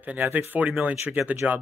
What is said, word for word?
I think forty million should get the job